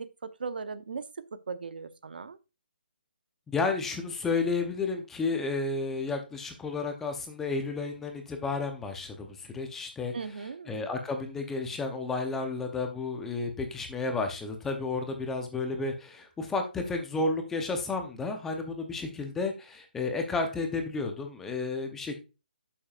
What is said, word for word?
Lik faturaları ne sıklıkla geliyor sana? Yani, şunu söyleyebilirim ki, eee, yaklaşık olarak aslında eylül ayından itibaren başladı bu süreç. İşte, Hı hı. eee, akabinde gelişen olaylarla da bu, eee, pekişmeye başladı. Tabii, orada biraz, böyle, bir ufak tefek zorluk yaşasam da, hani, bunu bir şekilde, eee, ekarte edebiliyordum. Eee, bir şek